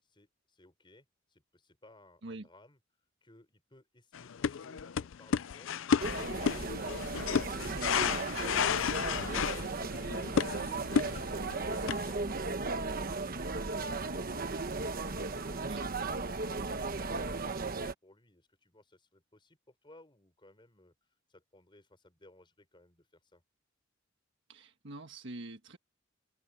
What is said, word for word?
c'est c'est OK, c'est c'est pas un, un Oui. drame, qu'il peut essayer de pour lui. Est-ce que tu penses que ça serait possible pour toi ou quand même euh, ça te prendrait, enfin ça te dérangerait quand même de faire ça? Non, c'est très